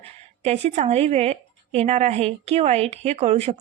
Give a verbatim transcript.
त्याची चांगली वेळ येणार आहे की वाईट हे कळू शकते.